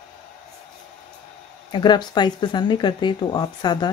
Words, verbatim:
अगर आप स्पाइस पसंद नहीं करते तो आप सादा